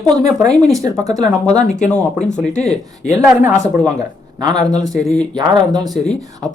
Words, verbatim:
எப்போதுமே prime minister பக்கத்தில் நம்ம தான் நிற்கணும் அப்படின்னு சொல்லிட்டு எல்லாருமே ஆசைப்படுவாங்க. நானாக இருந்தாலும் சரி, யாராக இருந்தாலும் சரி.